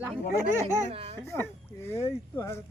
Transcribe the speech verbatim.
এই তো হারে